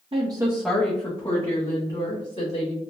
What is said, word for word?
"I am so sorry for poor dear Lindor," said Lady